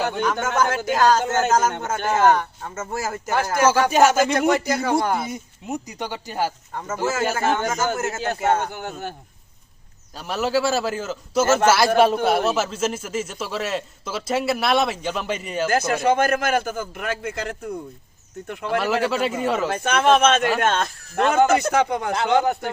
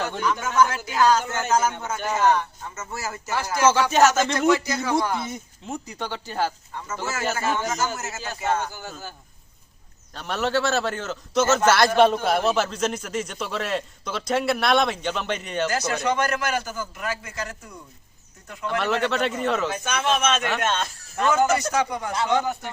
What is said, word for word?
আমরা বাবার টিহা আছে দালান করা টিহা আমরা বইয়া হইতে তো টিহা আমি মুতি মুতি মুতি তো টিহা আমরা বইয়া হইতে আমরা কাম করে গেতাম আমার লগে বাড়াবাড়ি হলো তোর জাজ বালুকা ওবার বিজনি সে দে যে তো করে তোর ঠ্যাঙ্গে নালা ভাঙ গেল বাইরে দেশ সবাইরে মারাল তো ড্রাগ বেকারে তুই তুই তো সবাই আমার লগে বাটাগিরি হলো সামা বাজ এটা দৌড় তুই স্টাপ বাজ